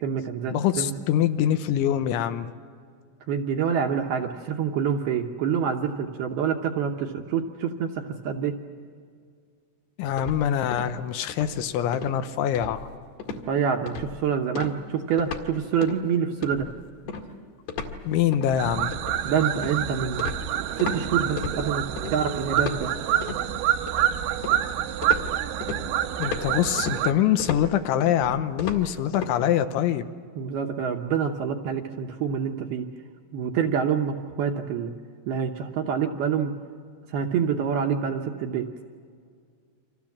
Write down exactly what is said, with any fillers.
تم كنزات باخد تم. ستمية جنيه في اليوم يا عم. ستمية جنيه ولا يعملوا حاجه؟ بتصرفهم كلهم فين؟ كلهم على الزفت اللي بتشربه ده، ولا بتاكل ولا بتشرب. شوف شفت نفسك خسيت قد ايه؟ يا عم انا مش خاسس ولا حاجه، انا رفيع. رفيع؟ ده شوف صورة زمان، شوف كده، شوف الصورة دي، مين اللي في الصورة ده؟ مين ده يا عم؟ ده انت انت من ست شهور بس قبل ما تعرف ان ده ده. انت بص، انت مين مسلطك عليا يا عم؟ مين مسلطك عليا طيب؟ مسلطك عليا ربنا، مسلطني عليك عشان تفوق من اللي انت فيه وترجع لامك واخواتك اللي هيتشحططوا عليك بقالهم سنتين بيدوروا عليك بعد ما سبت البيت.